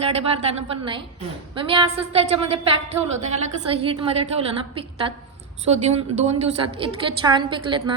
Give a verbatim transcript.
गाडी भारताना पण नाही. मग मी असंच त्याच्यामध्ये पॅक ठेवलं होतं. ह्याला कसं हीट मध्ये ठेवलं ना पिकतात. सो देऊन दोन दिवसात इतके छान पिकलेत ना.